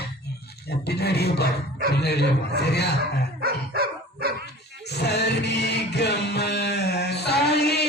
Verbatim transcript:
பின்னாடியே பாரு, பின்னாடியே பாரு, சரியா? சரி கம்ம